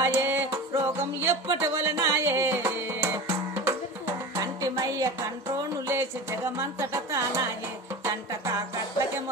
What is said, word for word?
రోగం ఎప్పటి వలనాయే కంటి మయ్య కంట్రోను లేచి జగమంతట తానాయే తంట తాకట్లకి